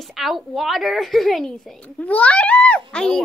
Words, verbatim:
Out water or anything. Water? No. I